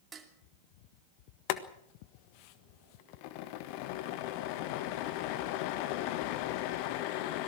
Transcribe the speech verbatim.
(no speech)